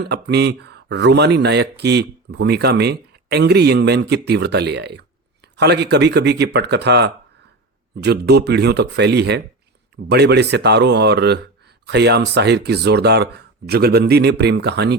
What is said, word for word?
अपनी रोमानी नायक की भूमिका में एंग्री यंग मैन की तीव्रता ले आए। हालांकि कभी कभी की पटकथा जो दो पीढ़ियों तक फैली है, बड़े बड़े सितारों और खयाम साहिर की जोरदार जुगलबंदी ने प्रेम कहानी